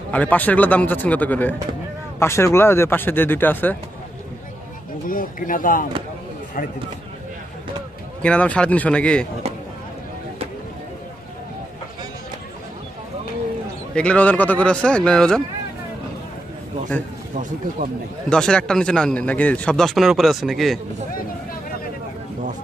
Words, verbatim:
আর এই পাশের গুলোর দাম যাচ্ছেন কত করে? পাশের গুলা যে পাশে যে দুইটা আছে কিনা দাম সাড়ে তিনশো। কিনা দাম সাড়ে তিনশো নাকি? এগুলোর ওজন কত করে আছে? এগুলোর ওজন দশের একটার নিচে না নাকি? সব দশ পনেরোর উপরে আছে নাকি?